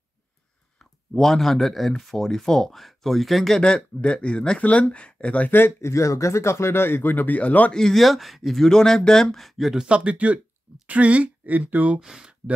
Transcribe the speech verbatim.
one hundred forty-four. So you can get that. That is an excellent. As I said, if you have a graphic calculator, it's going to be a lot easier. If you don't have them, you have to substitute three into the